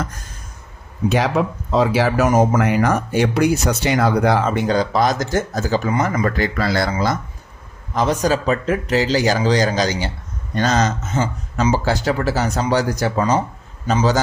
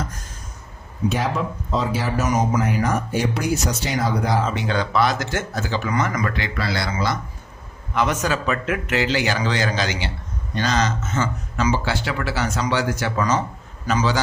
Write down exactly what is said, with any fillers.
Gap up or gap down open ஆகினா எப்படி sustain ஆகுதா அப்படிங்கிறத பார்த்துட்டு அதுக்கப்புறமா நம்ம ட்ரேட் பிளானில் இறங்கலாம். அவசரப்பட்டு ட்ரேடில் இறங்கவே இறங்காதீங்க. ஏன்னா நம்ம கஷ்டப்பட்டு சம்பாதிச்ச பணம் நம்ம தான்